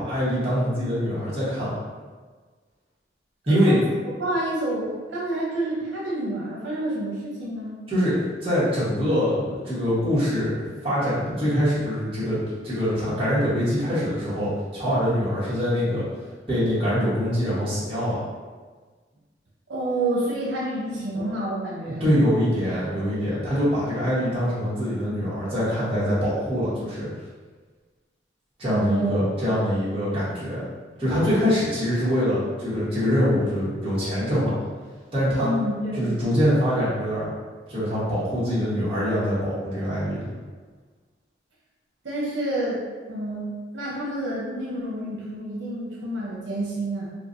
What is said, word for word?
爱丽当成自己的女儿在看了，因为不好意思，我刚才就是他的女儿发生了什么事情吗？就是在整个这个故事发展的最开始，就是这个这个传感染者危机开始的时候，乔瓦的女儿是在那个被那感染者攻击，然后死掉了。哦，所以他就移情了，我感觉。对，有一点，有一点，他就把这个艾丽当成了自己的女儿在看待，在保护了，就是这样的一个这样的一个感觉。就是他最开始其实是为了这个这个任务，就是有钱挣嘛，但是他嗯，对。就是逐渐发展有点儿，就是他保护自己的女儿一样在保护这个艾丽。但是，嗯，那他们的那种旅途一定充满了艰辛啊。